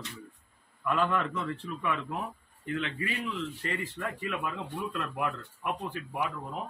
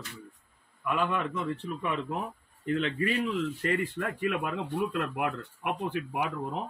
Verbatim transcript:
அழகா இருக்கும், ரிச் லுக்கா இருக்கும். இதுல கிரீன் ஷேரிஸ்ல கீழே பாருங்க blue colour border, opposite border வரும்.